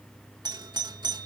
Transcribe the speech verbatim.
(no speech)